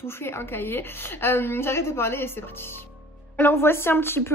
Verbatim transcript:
toucher un cahier. Euh, J'arrête de parler et c'est parti. Alors voici un petit peu